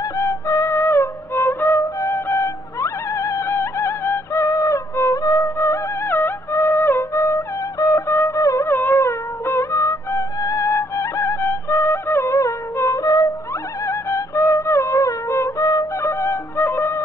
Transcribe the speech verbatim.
(no speech)